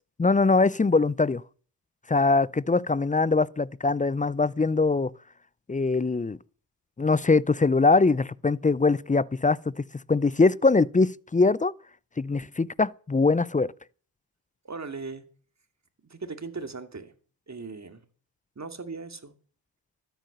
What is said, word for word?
No, no, no, es involuntario. O sea, que tú vas caminando, vas platicando, es más, vas viendo el, no sé, tu celular y de repente hueles que ya pisaste, te das cuenta. Y si es con el pie izquierdo, significa buena suerte. Órale, fíjate qué interesante. Eh, no sabía eso.